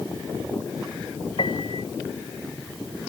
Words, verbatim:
(no speech)